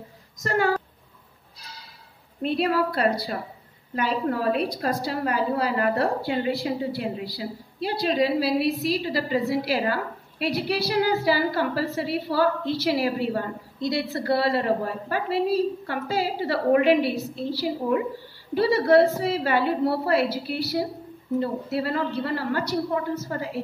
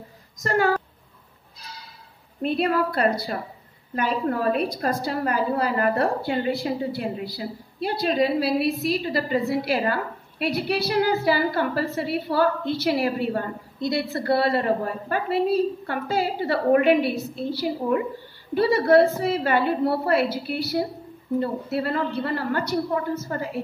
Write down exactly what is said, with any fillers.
So now, medium of culture, like knowledge, custom, value and other, generation to generation. Here children, when we see to the present era, education is done compulsory for each and every one, either it's a girl or a boy. But when we compare to the olden days, ancient old, do the girls were valued more for education? No, they were not given a much importance for the education.